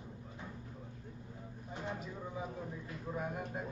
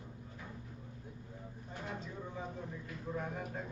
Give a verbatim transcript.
Tangan si Ronaldo, nagkikuranan na